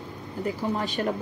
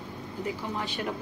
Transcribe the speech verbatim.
देखो माशाल्लाह